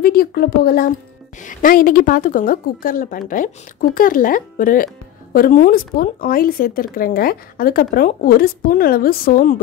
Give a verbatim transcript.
வீடியோக்குள்ளே போகலாம். நான் இன்றைக்கி பார்த்துக்கோங்க குக்கரில் பண்ணுறேன். குக்கரில் ஒரு ஒரு மூணு ஸ்பூன் ஆயில் சேர்த்துருக்குறேங்க. அதுக்கப்புறம் ஒரு ஸ்பூன் அளவு சோம்பு,